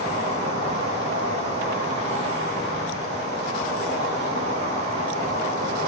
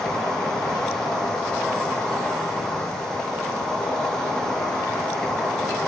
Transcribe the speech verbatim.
(no speech)